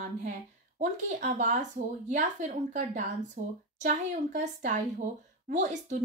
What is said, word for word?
है, उनकी आवाज़ हो या फिर उनका डांस हो, चाहे उनका स्टाइल हो, वो इस दुनिया